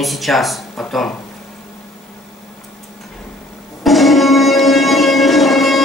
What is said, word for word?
Сейчас, потом.